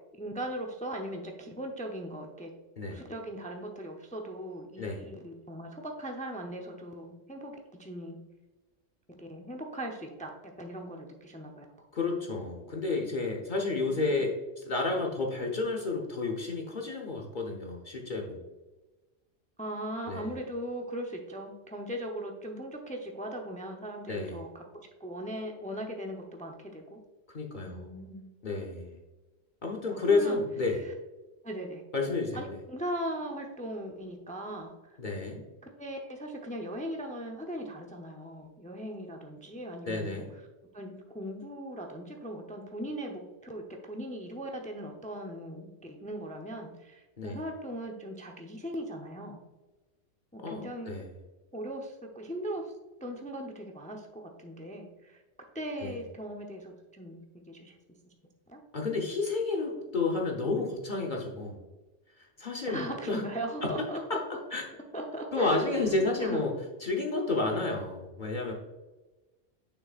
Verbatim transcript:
인간으로서 아니면 진짜 기본적인 거 이렇게 네. 부수적인 다른 것들이 없어도 이 네. 정말 소박한 삶 안에서도 행복의 기준이 되게 행복할 수 있다. 약간 이런 거를 느끼셨나 봐요. 그렇죠. 근데 이제 사실 요새 나라가 더 발전할수록 더 욕심이 커지는 것 같거든요, 실제로. 아 네. 아무래도 그럴 수 있죠. 경제적으로 좀 풍족해지고 하다 보면 사람들이 더 네. 갖고 싶고 원해 원하게 되는 것도 많게 되고. 그니까요. 음. 네. 아무튼 그러면 그래서 네. 네네네. 말씀해 주세요. 아니 네. 봉사활동이니까 네. 그게 사실 그냥 여행이랑은 확연히 다르잖아요. 여행이라든지 아니면 뭐 네네. 어떤 공부라든지 그런 어떤 본인의 목표 이렇게 본인이 이루어야 되는 어떤 게 있는 거라면 네. 봉사활동은 좀 자기 희생이잖아요. 어 어 굉장히 네. 어려웠었고 힘들었던 순간도 되게 많았을 것 같은데 그때 네. 경험에 대해서도 좀 얘기해 주실 수 있으시겠어요? 아 근데 희생이라고 또 하면 너무 거창해 가지고 사실 아 그런가요? 그 와중에 이제 사실 뭐 즐긴 것도 많아요. 왜냐면